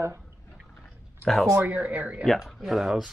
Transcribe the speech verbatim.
The house. For your area. Yeah, yeah, for the house.